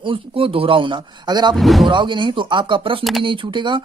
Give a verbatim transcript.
उसको दोहराओ ना। अगर आप उसको दोहराओगे नहीं तो आपका प्रश्न भी नहीं छूटेगा